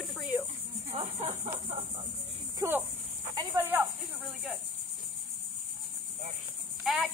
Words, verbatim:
Good for you. Cool. Anybody else? These are really good. Action. Action.